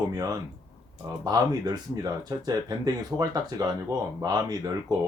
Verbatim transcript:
보면 어, 마음이 넓습니다. 첫째, 밴댕이 소갈딱지가 아니고 마음이 넓고